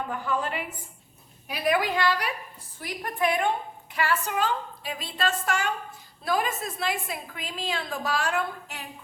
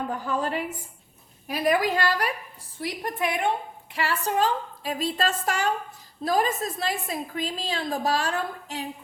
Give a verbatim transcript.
the holidays. And there we have it, sweet potato casserole, Evita style. Notice it's nice and creamy on the bottom and